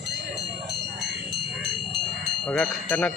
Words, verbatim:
बघा खतरनाक